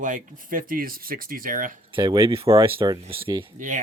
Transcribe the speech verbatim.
like fifties, sixties era. Okay, way before I started to ski. Yeah.